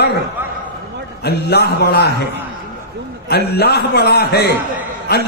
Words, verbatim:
अल्लाह बड़ा है, अल्लाह बड़ा है।